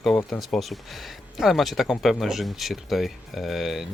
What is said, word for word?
w ten sposób, ale macie taką pewność, że nic się tutaj e,